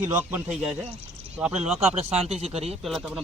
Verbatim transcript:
લોક પણ થઈ ગયા છે. તો આપણે લોક આપણે શાંતિથી કરીએ. પહેલાં તમને